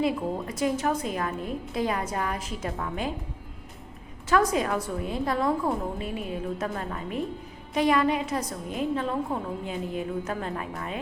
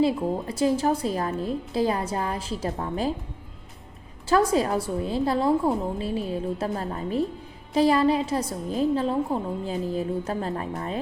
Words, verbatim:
နှစ်ကိုအကြိမ်၆၀ရာနေ၁၀၀ကြားရှိတတ်ပါမယ်၆၀အောက်ဆိုရင်နှလုံးခုန်လုံးနင်းနေတယ်လို့သတ်မှတ်နိုင်ပြီ၁၀၀နဲ့အထက်ဆိုရင်နှလုံးခုန်လုံးမြန်နေတယ်လို့သတ်မှတ်နိုင်ပါတယ်